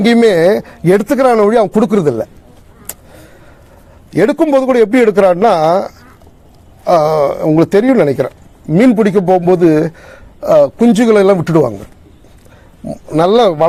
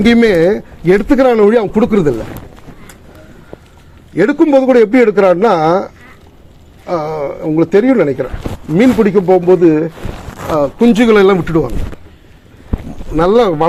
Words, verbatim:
எங்கேயுமே எடுத்துக்கிறான வழி அவன் கொடுக்கறது இல்லை. எடுக்கும்போது கூட எப்படி எடுக்கிறான்னா, உங்களுக்கு தெரியும் நினைக்கிறேன், மீன் பிடிக்க போகும்போது குஞ்சுகளை எல்லாம் விட்டுடுவாங்க. நல்லா